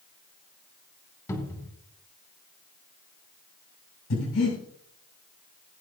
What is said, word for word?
(no speech)